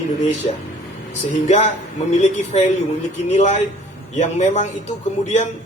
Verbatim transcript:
Indonesia, sehingga memiliki value, memiliki nilai yang memang itu kemudian